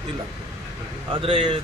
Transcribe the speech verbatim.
ಇಲ್ಲ. ಆದರೆ